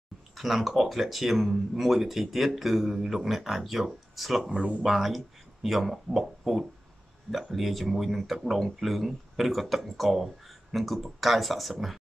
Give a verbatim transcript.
Nam có cái chiêm mùi về thời tiết cứ lúc này ảnh dọc slok mà lú bái dòng bọc bụt đã lia cho mùi nâng tận đồng lướng rồi có tận cò nâng cứ bọc cai xạ sập này